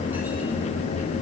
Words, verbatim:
(no speech)